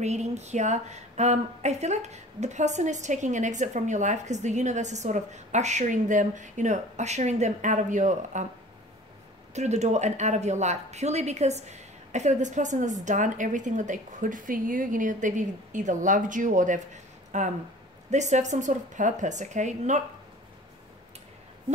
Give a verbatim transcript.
reading here. Um, I feel like the person is taking an exit from your life because the universe is sort of ushering them, you know, ushering them out of your, um, through the door and out of your life, purely because I feel like this person has done everything that they could for you. You know, they've either loved you or they've, um, they serve some sort of purpose, okay? Not